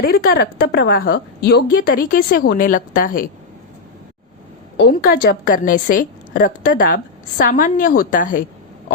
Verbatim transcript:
शरीर का रक्त प्रवाह योग्य तरीके से होने लगता है। ओम का जप करने से रक्तदाब सामान्य होता है